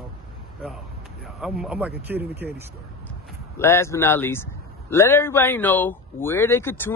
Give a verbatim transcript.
Yeah, yeah, I'm, I'm like a kid in a candy store. Last but not least, let everybody know where they could tune